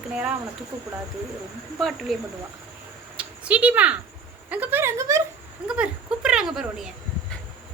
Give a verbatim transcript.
நேரம் அவனை தூக்கக்கூடாது. ரொம்ப அட்டுலியம் பண்ணுவான். சிட்டிமா அங்கே பாரு, அங்கே பாரு, அங்கே பாரு, கூப்பிட்றாங்க பாரு உடைய.